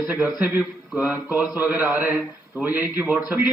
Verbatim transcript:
जैसे घर से भी कॉल्स वगैरह आ रहे हैं तो वो यही कि व्हाट्सएप